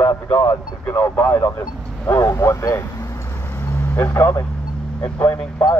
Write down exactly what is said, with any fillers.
wrath of God is going to abide on this world one day. It's coming in flaming fire.